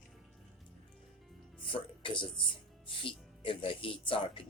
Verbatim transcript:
because it's heat, if the heat's on